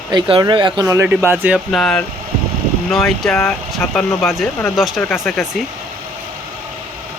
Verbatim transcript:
এই কারণে এখন অলরেডি বাজে আপনার নয়টা সাতান্ন বাজে, মানে দশটার কাছাকাছি।